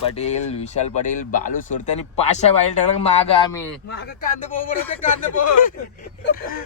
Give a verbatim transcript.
पाटील, विशाल पाटील, बालू सोरते आणि पाचशे वाईल टाकला माग आम्ही माग कांदा पोह कांदा पोह